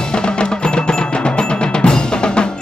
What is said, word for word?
(no speech)